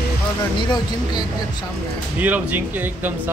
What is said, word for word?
और नीरव जिम के एकदम सामने नीरव जिम के एकदम